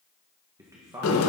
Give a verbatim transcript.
fifty-five.